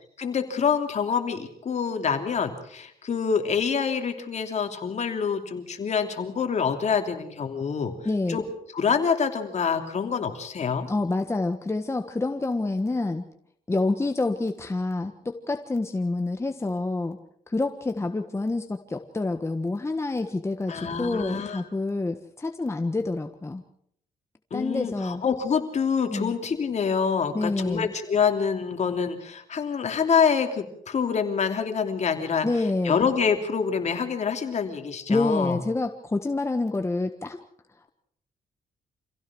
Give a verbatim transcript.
근데 그런 경험이 있고 나면 그 에이아이를 통해서 정말로 좀 중요한 정보를 얻어야 되는 경우 좀 네. 불안하다든가 그런 건 없으세요? 어 맞아요. 그래서 그런 경우에는 여기저기 다 똑같은 질문을 해서 그렇게 답을 구하는 수밖에 없더라고요. 뭐 하나에 기대 가지고 아. 답을 찾으면 안 되더라고요. 딴 음. 데서 어 그것도 네. 좋은 팁이네요. 그러니까 정말 네. 중요한 거는 한 하나의 그 프로그램만 확인하는 게 아니라 네. 여러 개의 프로그램에 확인을 하신다는 네. 얘기시죠? 제가 거짓말하는 거를 딱